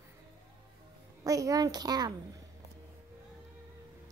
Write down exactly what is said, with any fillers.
Wait, you're on cam.